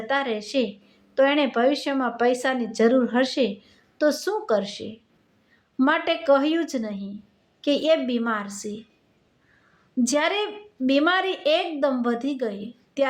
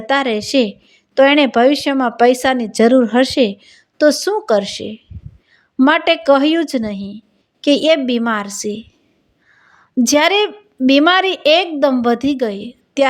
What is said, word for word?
જતા રહેશે તો એણે ભવિષ્યમાં પૈસાની જરૂર હશે તો શું કરશે? માટે કહ્યું જ નહીં કે એ બીમાર છે. જ્યારે બીમારી એકદમ વધી ગઈ